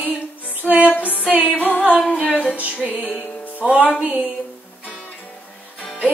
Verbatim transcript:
Slip a sable under the tree for me.